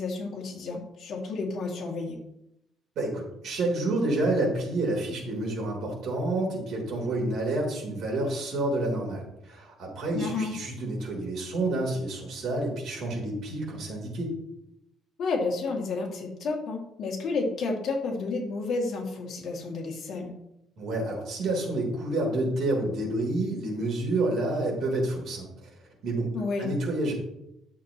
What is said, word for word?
Au quotidien, sur tous les points à surveiller. Bah, écoute, chaque jour déjà, l'appli, elle affiche les mesures importantes et puis elle t'envoie une alerte si une valeur sort de la normale. Après, il suffit Mhm. juste de nettoyer les sondes hein, si elles sont sales et puis de changer les piles quand c'est indiqué. Ouais, bien sûr, les alertes, c'est top, hein. Mais est-ce que les capteurs peuvent donner de mauvaises infos si la sonde elle est sale? Ouais, alors si la sonde est couverte de terre ou de débris, les mesures, là, elles peuvent être fausses, hein. Mais bon, un Oui. nettoyage